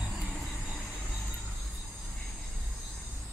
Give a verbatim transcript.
(no speech)